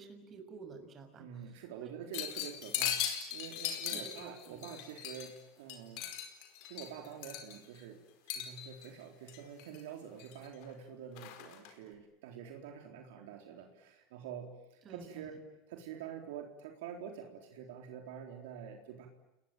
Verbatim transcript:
深蒂固了，你知道吧？嗯，是的，我觉得这个特别可怕，因为因为因为我爸我爸其实嗯，其实我爸当年很就是其实是很少，就相当于天之骄子了，是八十年代初的那种是大学生，当时很难考上大学的。然后他其对对。实他其实当时给我他后来给我讲过，其实当时在八十年代就八